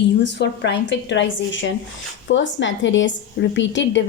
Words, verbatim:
used for prime factorization. First method is repeated division.